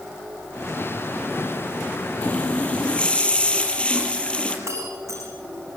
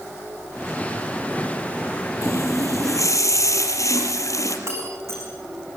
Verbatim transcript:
(no speech)